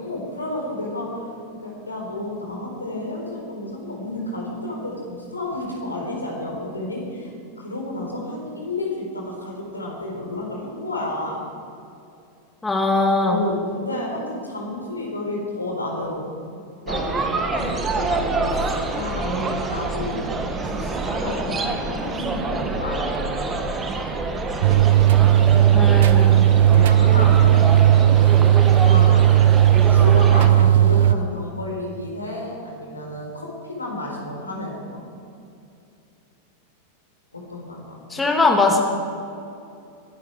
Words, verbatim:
어 그래 가지고 내가 "야 너 나한테 헤어질 거면 상관없는데 가족들한테 전수하는 거 아니지 않냐?" 그랬더니 그러고 나서 한 일이 주 있다가 가족들한테 연락을 한 거야. 아. 어 근데 하여튼 잠수 이별이 더 나는 음. 아 그거는 막걸리기 대 아니면은 커피만 마시고 화내는 거. 어떤 거야? 술만 마시